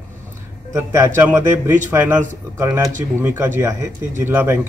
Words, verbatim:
तर त्याच्यामध्ये bridge finance करण्याची भूमिका जी आहे ती जिल्हा बँके